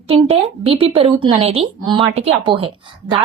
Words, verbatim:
తింటే బీపీ పెరుగుతుంది అనేది మాటికి అపోహే.